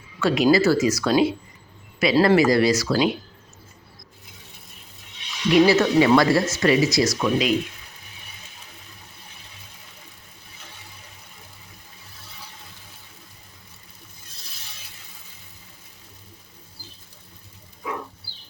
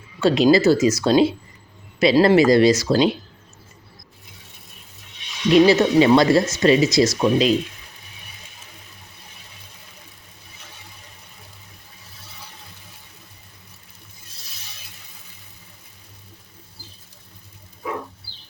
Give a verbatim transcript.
ఒక గిన్నెతో తీసుకొని పెన్నం మీద వేసుకొని గిన్నెతో నెమ్మదిగా స్ప్రెడ్ చేసుకోండి.